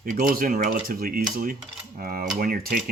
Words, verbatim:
It goes in relatively easily uh, when you're taking